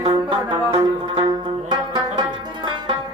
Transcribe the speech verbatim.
Devam ediyor.